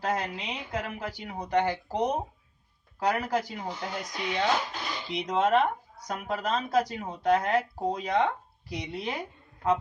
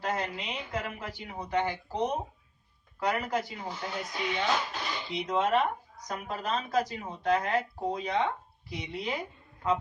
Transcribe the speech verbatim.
होता है ने, कर्म का चिन्ह होता है को, कर्ण का चिन्ह होता है से या के द्वारा, संप्रदान का चिन्ह होता है को या के लिए।